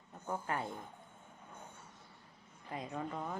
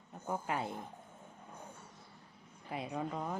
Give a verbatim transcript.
แล้วก็ไก่ไก่ร้อน